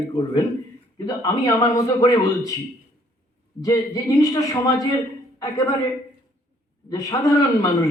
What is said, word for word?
করবেন, কিন্তু আমি আমার মতো করে বলছি যে যে জিনিসটা সমাজের একেবারে যে সাধারণ মানুষ